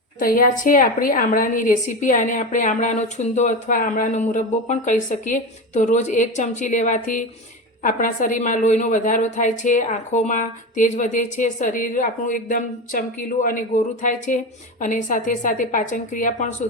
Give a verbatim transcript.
તૈયાર છે આપણી આમળાની રેસીપી. અને આપણે આમળાનો છુંદો અથવા આમળાનો મુરબ્બો પણ કહી શકીએ. તો રોજ એક ચમચી લેવાથી આપણા શરીરમાં લોહીનો વધારો થાય છે, આંખોમાં તેજ વધે છે, શરીર આપણું એકદમ ચમકીલું અને ગોરું થાય છે અને સાથે સાથે પાચન ક્રિયા પણ